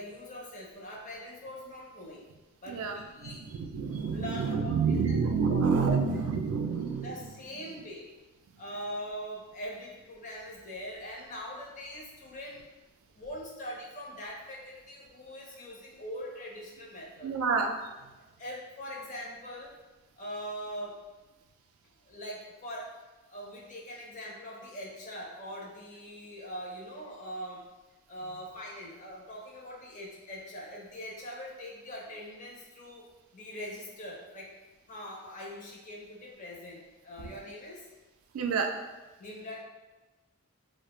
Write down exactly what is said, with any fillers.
The use of cell phone. Our parents was not knowing, but yeah. we learn about it. The same way, uh, every program is there, and nowadays student won't study from that faculty who is using old traditional methods. Yeah. If, for example, uh, like for uh, we take an example of the H R or the uh, you know uh, uh, finance. Uh, talking about the H- HR, if the H R will take the attendance through the register, like, huh, Ayushi came today present. Uh, your name is Nimra. Nimra